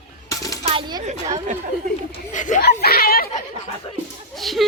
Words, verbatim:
পালিয়ে